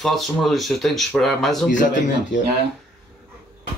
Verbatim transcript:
falsos jornalistas têm de esperar mais um bocadinho. Exatamente, é.